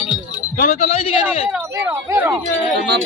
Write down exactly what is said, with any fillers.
তবে তো এইদিকে এইদিকে